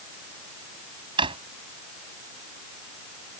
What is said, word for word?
(no speech)